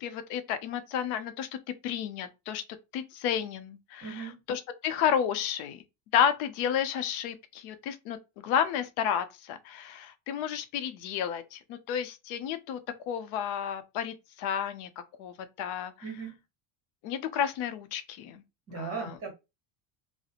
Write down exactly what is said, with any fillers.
принципе, вот это эмоционально, то, что ты принят, то, что ты ценен, Мгм. то, что ты хороший. Да, ты делаешь ошибки, ты с ну, главное стараться. Ты можешь переделать. Ну, то есть нету такого порицания какого-то, Мгм. нету красной ручки. Да, А, так